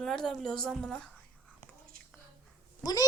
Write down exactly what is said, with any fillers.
Nereden biliyoruz lan buna? Bu ne?